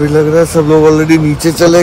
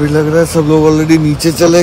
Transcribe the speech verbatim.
लग रहा है सब लोग ऑलरेडी नीचे चले